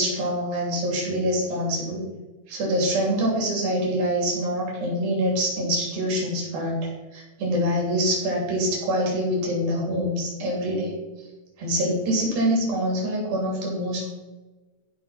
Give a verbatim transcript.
strong and socially responsible. So, the strength of a society lies not only in its institutions but in the values practiced quietly within the homes every day. And self discipline is also like one of the most